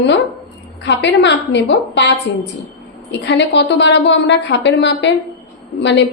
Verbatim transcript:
খাপের মাপ নেব পাঁচ ইঞ্চি। এখানে কত বাড়াবো আমরা খাপের মাপের মানে